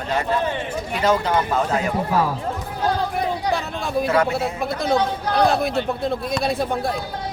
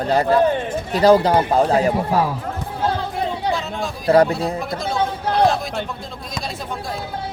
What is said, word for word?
Tinawag na kang foul, ayaw mo foul. Bakit ano gagawin doon? Pagtulog, ano gagawin doon? Pagtulog, ikagaling sa bangga eh.